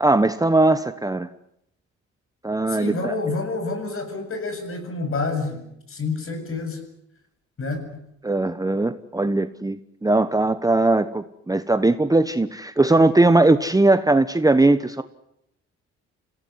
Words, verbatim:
Ah, mas tá massa, cara. Tá, Sim, ele tá. vamos, vamos, vamos, vamos pegar isso daí como base, sim, com certeza, né? Aham, olha aqui. Não, tá, tá, co- mas tá bem completinho. Eu só não tenho mais. Eu tinha, cara, antigamente, eu só